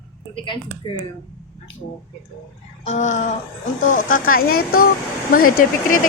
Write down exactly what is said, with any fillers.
Berarti kan juga masuk gitu. Uh, untuk kakaknya itu menghadapi kritik